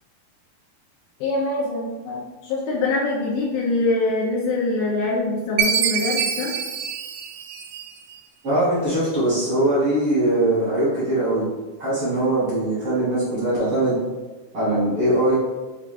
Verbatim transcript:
ايه يا مازن؟ شفت البرنامج الجديد اللي نزل العيال بيستخدموه في المدارس ده؟ اه كنت شفته، بس هو ليه آه، عيوب كتير قوي. حاسس ان هو بيخلي الناس كلها تعتمد على ال إيه آي